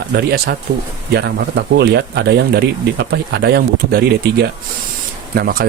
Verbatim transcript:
dari S satu. Jarang banget aku lihat ada yang dari apa ada yang butuh dari D tiga. Nah, maka